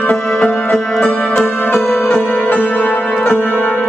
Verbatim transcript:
(no speech)